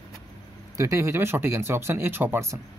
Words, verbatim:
তো এটাই হয়ে যাবে সঠিক অ্যান্সার, অপশান এ ছ পার্সেন্ট।